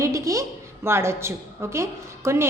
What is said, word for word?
వీటికి వాడచ్చు. ఓకే, కొన్ని